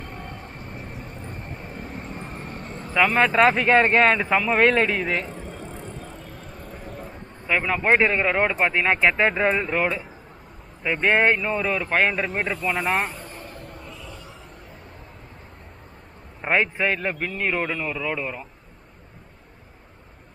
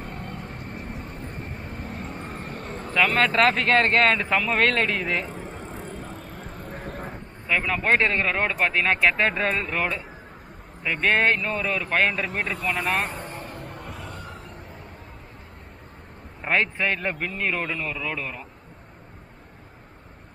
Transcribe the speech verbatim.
செம்ம டிராஃபிக்காக இருக்கு அண்ட் செம்ம வெயில் அடிக்குது. ஸோ இப்போ நான் போயிட்டு இருக்கிற ரோடு பார்த்தீங்கன்னா கேத்தட்ரல் ரோடு. ஸோ இப்படியே இன்னும் ஒரு ஒரு ஃபைவ் ஹண்ட்ரட் மீட்டர் போனோன்னா ரைட் சைடில் பின்னி ரோடுன்னு ஒரு ரோடு வரும்.